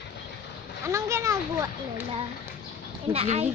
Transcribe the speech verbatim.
Anong ginagawa, Lola? Inaayos